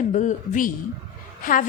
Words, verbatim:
V, having